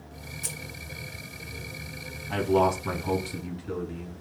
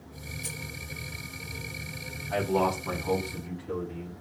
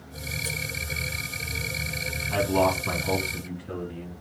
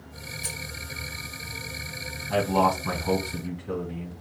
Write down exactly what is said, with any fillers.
I've lost my hopes of utility.